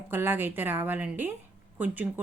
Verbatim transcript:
ముక్కల్లాగా అయితే రావాలండి. కొంచెం